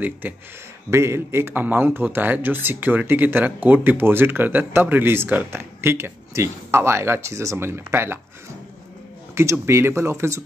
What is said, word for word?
देखते हैं। बेल एक अमाउंट होता है जो सिक्योरिटी की तरह कोर्ट डिपॉजिट करता है तब रिलीज करता है। ठीक है, ठीक, अब आएगा अच्छी से समझ में। पहला कि जो बेलेबल ऑफेंस